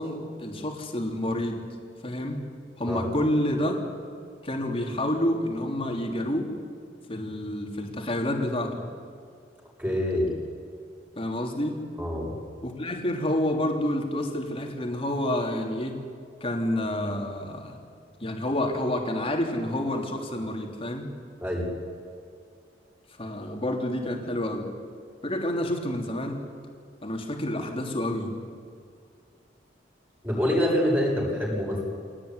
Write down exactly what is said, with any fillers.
الشخص المريض، فاهم؟ هما كل ده كانوا بيحاولوا ان هما يجاروه في ال... في التخيلات بتاعته، اوكي. فاهم قصدي؟ اه. وفي الاخر هو برضو التويست اللي في الاخر ان هو يعني ايه، كان آه، يعني هو هو كان عارف ان هو الشخص المريض، فاهم؟ ايوه. فبرضو دي كانت حلوه قوي. فكرة كمان انا شفته من زمان، انا مش فاكر الاحداثه قوي. طب قولي كده فيلم تاني انت بتحبه مثلا.